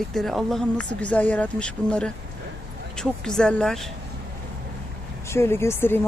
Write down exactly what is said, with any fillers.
Allah'ım nasıl güzel yaratmış bunları. Çok güzeller. Şöyle göstereyim.